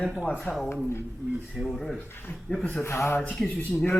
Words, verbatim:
년 동안 살아온 이 세월을 옆에서 다 지켜주신 여러분